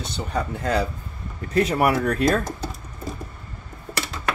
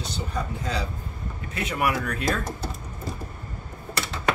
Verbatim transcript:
Just so happen to have a patient monitor here